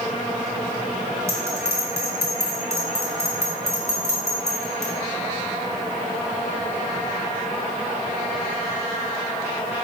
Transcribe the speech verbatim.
(no speech)